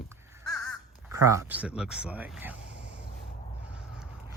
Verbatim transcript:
crops, it looks like.